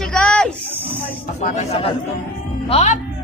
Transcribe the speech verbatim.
Guys! Kapatay sa kanto. Hop!